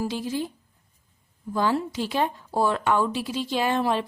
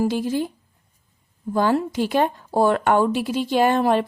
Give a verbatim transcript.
degree one, ठीक है, और आउट डिग्री क्या है हमारे